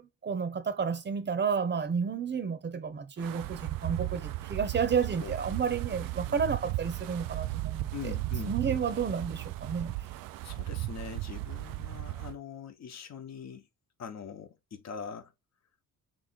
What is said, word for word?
この方からしてみたら、まあ、日本人も例えば、ま、中国人、韓国人、東アジア人ってあんまりね、分からなかったりするのかなと思うので、うんうん。その辺はどうなんでしょうかね？そうですね。自分はあの、一緒にあの、いた